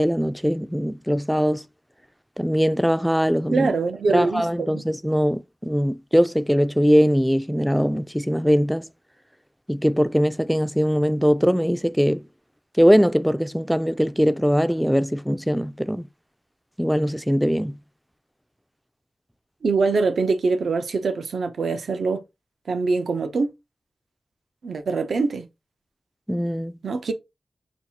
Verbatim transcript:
de la noche, mm, los sábados también trabajaba, los domingos Claro, también yo lo he trabajaba, visto. entonces no, mm, yo sé que lo he hecho bien y he generado muchísimas ventas y que porque me saquen así de un momento a otro me dice que, que bueno, que porque es un cambio que él quiere probar y a ver si funciona, pero igual no se siente bien. Igual de repente quiere probar si otra persona puede hacerlo tan bien como tú, de repente, Mm, ¿no?